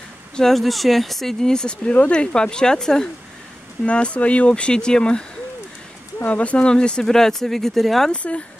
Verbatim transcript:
жаждущие соединиться с природой, пообщаться на свои общие темы. В основном здесь собираются вегетарианцы,